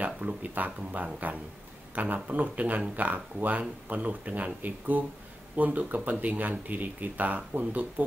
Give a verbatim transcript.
tidak perlu kita kembangkan, karena penuh dengan keaguan, penuh dengan ego, untuk kepentingan diri kita, untuk